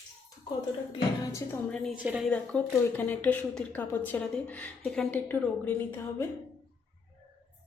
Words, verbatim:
কতটা ক্লিন হয়েছে তোমরা নিচেরাই দেখো। তো এখানে একটা সুতির কাপড় ছেড়া দিয়ে এখানটা একটু রগড়ে নিতে হবে।